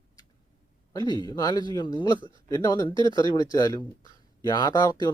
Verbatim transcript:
അല്ലേ? ഒന്ന് ആലോചിക്കണം. നിങ്ങൾ എന്നെ വന്ന് എന്തിനു തെറി വിളിച്ചാലും യാഥാർത്ഥ്യം